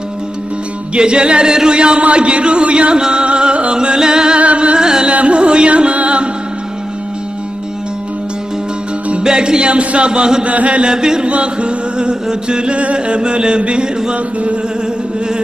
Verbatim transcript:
Geceleri rüyama gir uyanam, ölem ölem uyanam. Bekleyem sabahı da hele bir vakit, ölem ölem bir vakit.